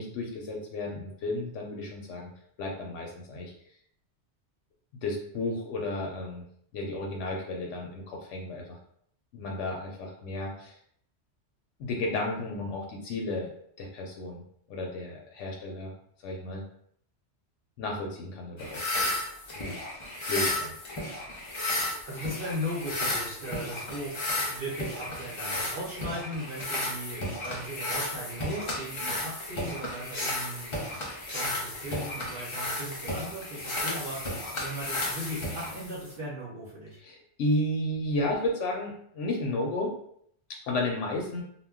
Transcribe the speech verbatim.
nicht durchgesetzt werden im Film, dann würde ich schon sagen, bleibt dann meistens eigentlich das Buch oder, ähm, ja, die Originalquelle dann im Kopf hängen, weil einfach man da einfach mehr die Gedanken und auch die Ziele der Person oder der Hersteller, sage ich mal, nachvollziehen kann oder auch, ja, lesen kann. Also das wäre ein Logo für dich, äh, das Buch wirklich abzuändern. Rausschneiden, wenn du die äh, rausschneiden musst, die abziehen oder dann eben das Film und so weiter, das ist geändert, das ist cool, aber wenn man das wirklich abändert, das wäre ein No-Go für dich. Ja, ich würde sagen, nicht ein No-Go, aber den meisten